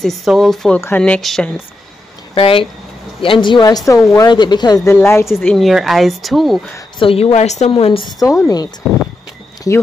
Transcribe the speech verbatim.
soulful connections, right? And you are so worth it because the light is in your eyes too. So you are someone's soulmate. You